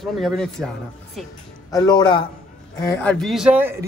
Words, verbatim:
gastronomia veneziana. Sì. Allora, eh, Alvise